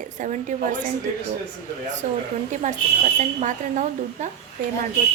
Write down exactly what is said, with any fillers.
Seventy percent ಇತ್ತು. So twenty percent ಮಾತ್ರ ನಾವು ದುಡ್ಡನ್ನ ಪೇ ಮಾಡಬೇಕು.